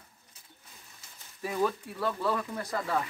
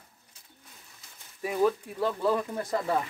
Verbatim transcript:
Tem outro que logo logo vai começar a dar.